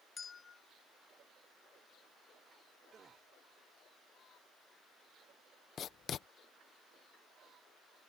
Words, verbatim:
(no speech)